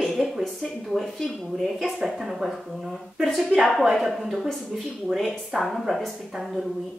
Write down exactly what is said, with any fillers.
vede queste due figure che aspettano qualcuno. Percepirà poi che appunto queste due figure stanno proprio aspettando lui.